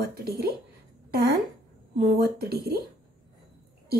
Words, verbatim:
ಮೂವತ್ತು degree, tan ಮೂವತ್ತು degree